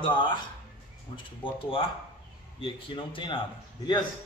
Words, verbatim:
ar, onde tu bota o ar, e aqui não tem nada, beleza?